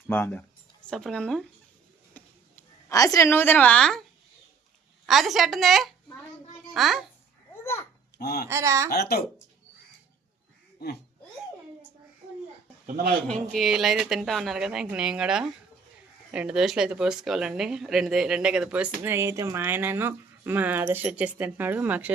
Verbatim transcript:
బాగుందా? సూపర్గా ఉందా? ఆశ్రయ నువ్వు తినవా? అది షర్ట్ ఉంది ఇంక ఇలా అయితే తింటా ఉన్నారు కదా. ఇంక నేను కూడా రెండు దోశలు అయితే పోసుకోవాలండి. రెండు రెండే కదా పోస్తుంది. అయితే మా ఆయనను మా ఆదర్శ వచ్చేసి తింటున్నాడు. మా